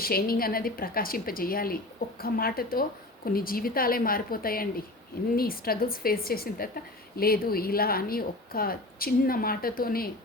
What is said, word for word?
Shining అన్నది ప్రకాశింపజేయాలి. ఒక్క మాటతో కొన్ని జీవితాలే మారిపోతాయండి. ఎన్ని స్ట్రగుల్స్ ఫేస్ చేసిన తర్వాత లేదు ఇలా అని ఒక్క చిన్న మాటతోనే